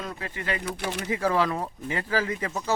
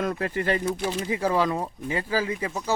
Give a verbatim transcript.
પેસ્ટિસાઇડનો ઉપયોગ નથી કરવાનો, નેચરલ રીતે પકાવ